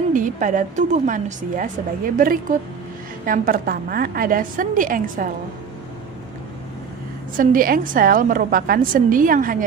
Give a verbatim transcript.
sendi pada tubuh manusia sebagai berikut. Yang pertama ada sendi engsel. Sendi engsel merupakan sendi yang hanya